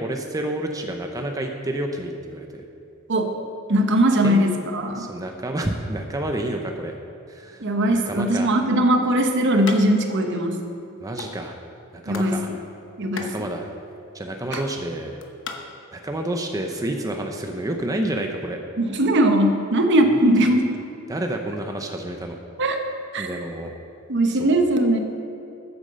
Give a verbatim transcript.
コレステロール値がなかなかいってるよ君って言われて、お、仲間じゃないですか。そう、仲間、仲間でいいのかこれ。やばいっす。仲間か。私も悪玉コレステロール基準値超えてます。マジか。仲間か。やばいっす。仲間だ。じゃあ仲間同士で、仲間同士でスイーツの話するのよくないんじゃないかこれ。本当だよ。なんでやってんだよ。誰だこんな話始めたの。でも美味しいですよね。